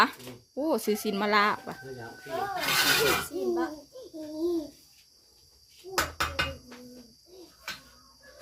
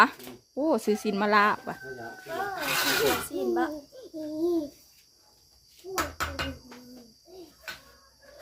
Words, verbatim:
อะโอ้ซื้อซินมาลาบอ่ะซินบะ